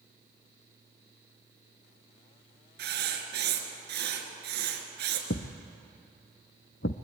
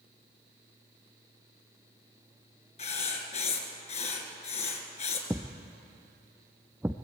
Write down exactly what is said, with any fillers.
(no speech)